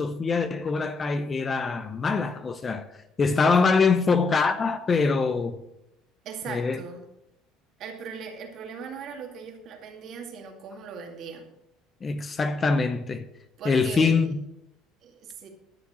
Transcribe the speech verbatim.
filosofía de Cobra Kai era mala, o sea, estaba mal enfocada, pero eh, Exacto. El, prole- el problema no era lo que ellos pla- vendían, sino cómo lo vendían. exactamente. El Porque fin, sí,